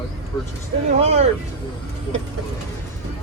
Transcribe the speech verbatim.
Purchased it hard.